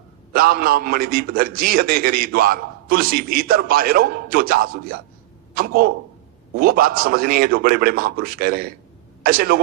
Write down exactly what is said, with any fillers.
राम नाम मणिदीप धर जी हते हरिद्वार, तुलसी भीतर बाहरो जो चाह सुधियार। हमको वो बात समझनी है जो बड़े बड़े महापुरुष कह रहे हैं। ऐसे लोगों